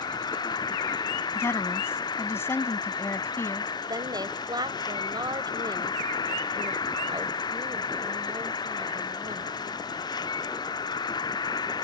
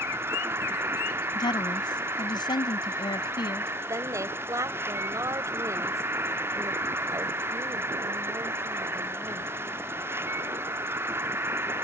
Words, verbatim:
Daedalus, a descendant of Erechthea, then they flapped their large wings, and looked quite beautiful in one side and one.